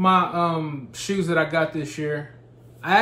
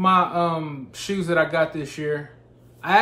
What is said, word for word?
My um shoes that I got this year,